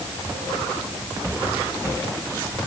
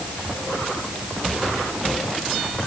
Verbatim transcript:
(no speech)